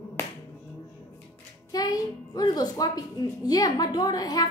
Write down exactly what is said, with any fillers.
Okay, where do those squat people? Yeah, my daughter have